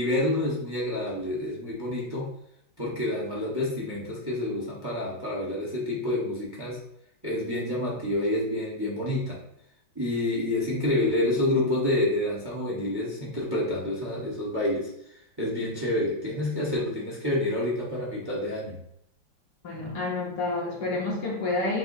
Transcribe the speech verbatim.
y verlo es muy agradable, es muy bonito, porque además las vestimentas que se usan para, para bailar ese tipo de músicas es bien llamativa y es bien, bien bonita. Y, y es increíble ver esos grupos de, de danza juveniles interpretando esa- esos bailes. Es bien chévere. Tienes que hacerlo, tienes que venir ahorita para mitad de año. Bueno, anotado. Esperemos que pueda ir.